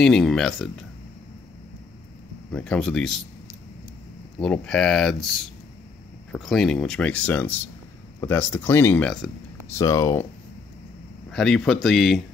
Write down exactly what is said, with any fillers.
cleaning method. And it comes with these little pads for cleaning, which makes sense. But that's the cleaning method. So how do you put the